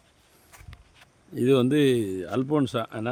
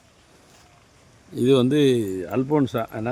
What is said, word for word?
இது வந்து அல்போன்சா.